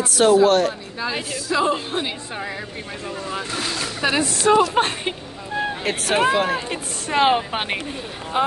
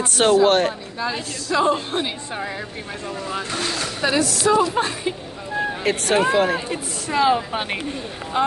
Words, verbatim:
So, so what? Funny. That is so funny. Sorry, I repeat myself a lot. That is so funny. It's so funny. It's so funny. Uh,